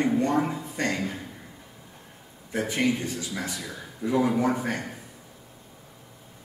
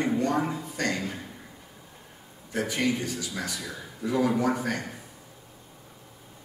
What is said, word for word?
One thing that changes this mess here. There's only one thing.